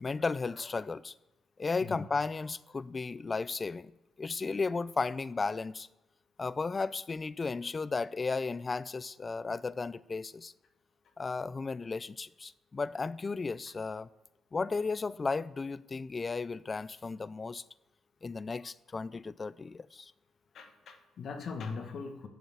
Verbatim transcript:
mental health struggles. A I companions could be life saving. It's really about finding balance. Uh, perhaps we need to ensure that A I enhances uh, rather than replaces uh, human relationships. But I'm curious, uh, what areas of life do you think A I will transform the most in the next twenty to thirty years? That's a wonderful question.